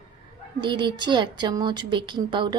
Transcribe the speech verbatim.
দিয়ে দিচ্ছি এক চামচ বেকিং পাউডার।